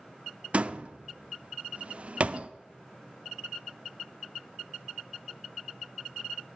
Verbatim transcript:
(no speech)